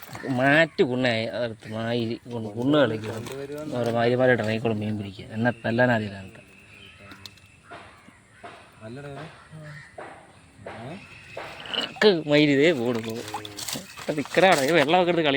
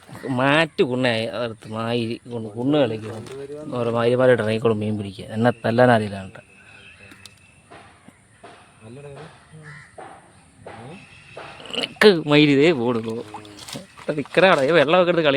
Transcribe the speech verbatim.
മാറ്റ് കുണ്ണയായി അടുത്ത് മായിരി കുണ്ണ് കളിക്കണം ഓരോ മായിരിമാരായിട്ട് ഇറങ്ങിക്കോളും മീൻ പിടിക്കുക എന്നെ തല്ലാനറിയില്ല. മയിരി ഇതേ കൂടുന്നു നിക്കടാ വെള്ളമൊക്കെ എടുത്ത് കളി